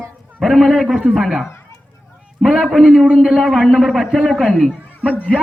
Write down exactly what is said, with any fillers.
बरं मला एक गोष्ट सांगा, मला कोणी निवडून दिला वार्ड नंबर पाचच्या लोकांनी, मग ज्या